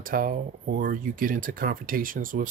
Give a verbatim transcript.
or you get into confrontations with